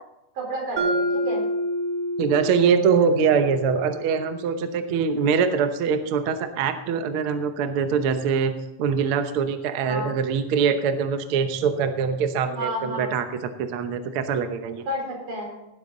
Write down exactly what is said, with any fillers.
कपड़ा कर देंगे, ठीक है। ठीक है, अच्छा ये तो हो गया ये सब। अच्छा ये हम सोच रहे थे कि मेरे तरफ से एक छोटा सा एक्ट अगर हम लोग कर दे, तो जैसे उनकी लव स्टोरी का हाँ अगर रिक्रिएट करके हम लोग स्टेज शो करते उनके सामने हाँ एकदम हाँ, बैठा के सबके सामने, तो कैसा लगेगा ये? कर सकते हैं।